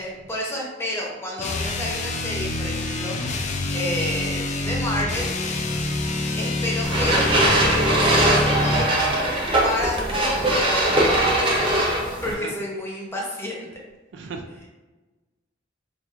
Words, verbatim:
Por eso espero, cuando venga una serie, por ejemplo, eh, de Marvel, espero que para porque soy muy impaciente.